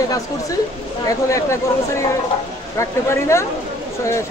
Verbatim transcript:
কাজ করছি, এখন একটা কর্মচারী রাখতে পারি না।